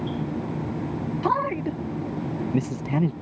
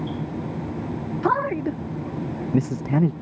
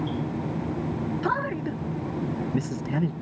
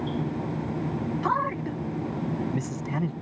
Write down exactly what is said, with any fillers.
Hide! Missus Tennant.